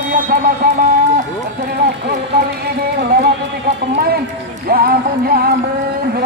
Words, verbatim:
sama-sama mencetak gol kali ini melewati tiga pemain. Ya ampun, ya ampun.